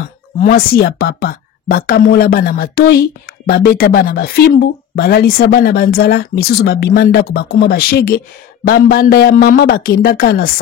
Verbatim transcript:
mwasi ya papa bakamola bana matoi babeta bana bafimbu balalisa bana banzala misusu babimanda ko bakoma bashege bambanda ya mama bakendaka na